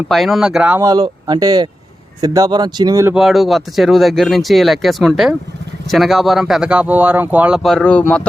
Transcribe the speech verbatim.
పైన ఉన్న గ్రామాలు అంటే సిద్ధాపురం, చినిమిలిపాడు, కొత్త చెరువు దగ్గర నుంచి లెక్కేసుకుంటే చిన్నకాపురం, పెదకాపవరం, కోళ్లపర్రు మొత్తం